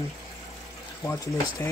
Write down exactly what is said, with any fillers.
watching this tape.